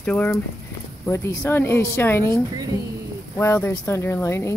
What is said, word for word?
Storm, but the sun is shining while there's thunder and lightning.